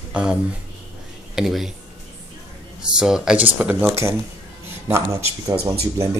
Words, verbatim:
Um, anyway, so I just put the milk in, not much because once you blend it